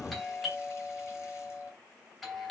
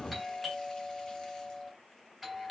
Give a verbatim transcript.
(no speech)